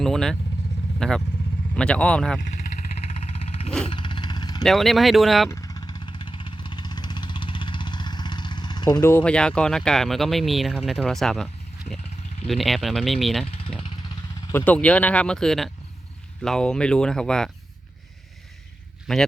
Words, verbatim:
นู้นนะนะครับมันจะอ้อมนะครับเดี๋ยววันนี้มาให้ดูนะครับผมดูพยากรณ์อากาศมันก็ไม่มีนะครับในโทรศัพท์อ่ะเนี่ยดูในแอปนะมันไม่มีนะฝนตกเยอะนะครับเมื่อคืนนะเราไม่รู้นะครับว่ามันจะ